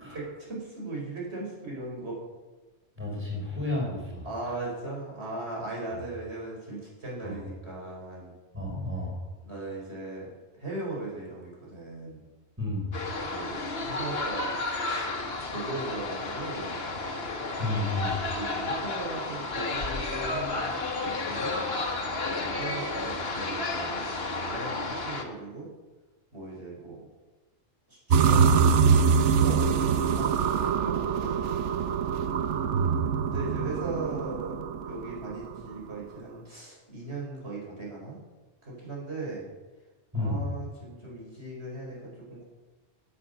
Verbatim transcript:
백 점 쓰고 이백 점 쓰고 이러는 거. 나도 지금 후회하고 있어. 아, 진짜? 아, 아니, 나는 왜냐면 지금 직장 다니니까 어, 어. 나는 이제 해외원에서 일하고 있거든. 음. 회사가 제대로 들어가지고 음. 이 회사가 좀 대단하긴 한데 대신에 이제 회사가 그 아예 바뀌어가지고 뭐 이제 뭐 근데 이제 회사 여기 다닌 지가 이제 한 이 년 거의 다 돼가나? 그렇긴 한데 음. 아 지금 좀 이직을 해야 되니까 조금